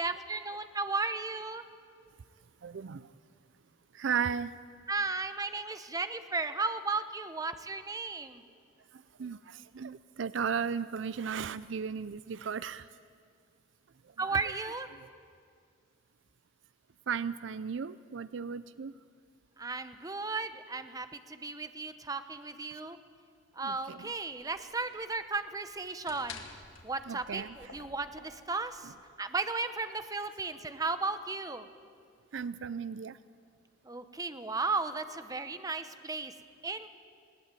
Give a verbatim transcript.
Good afternoon. How are you? Hi. Hi, my name is Jennifer. How about you? What's your name? That all our information are not given in this record. How are you? Fine, fine. You? What about you? I'm good. I'm happy to be with you, talking with you. Okay. Okay, let's start with our conversation. What topic Okay. do you want to discuss? Uh, By the way, I'm from the Philippines, and how about you? I'm from India. Okay, wow, that's a very nice place. In